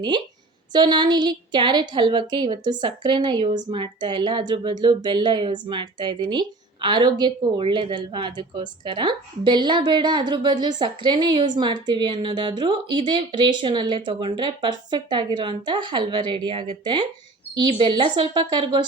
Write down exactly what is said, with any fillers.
So ನಾನಿಲ್ಲಿ carrot ಹಲ್ವಕ್ಕೆ ಇವತ್ತು ಸಕ್ಕರೆನ use ಮಾಡ್ತಾ ಇಲ್ಲ, ಅದ್ರ ಬದಲು ಬೆಲ್ಲ ಯೂಸ್ ಮಾಡ್ತಾ ಇದ್ದೀನಿ. ಆರೋಗ್ಯಕ್ಕೂ ಒಳ್ಳೇದಲ್ವಾ, ಅದಕ್ಕೋಸ್ಕರ. ಬೆಲ್ಲ ಬೇಡ ಅದ್ರ ಬದಲು ಸಕ್ಕರೆನೇ ಯೂಸ್ ಮಾಡ್ತೀವಿ ಅನ್ನೋದಾದರೂ ಇದೇ ರೇಷನಲ್ಲೇ ತೊಗೊಂಡ್ರೆ ಪರ್ಫೆಕ್ಟ್ ಆಗಿರೋವಂಥ ಹಲ್ವ ರೆಡಿ ಆಗುತ್ತೆ. ಈ ಬೆಲ್ಲ ಸ್ವಲ್ಪ ಕರ್ಗೋಷ್ಟು